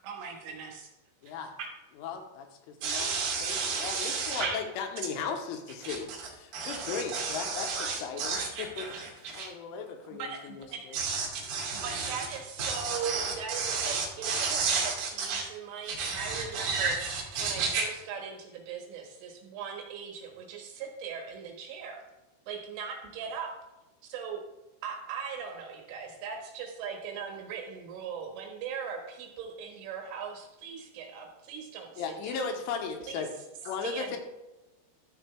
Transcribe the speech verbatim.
Oh my goodness. Yeah, well, that's because the well, it's not like that many houses to see. Good grief, that, that's exciting. I will live appreciate this district. But that is so, that is like, you know, in my, I remember when I first got into the business, this one agent would just sit there in the chair, like not get up. So I, I don't know, you guys, that's just like an unwritten rule. When there are people in your house, please get up. Please don't sit. Yeah, you know, it's funny. It's uh, one of the things.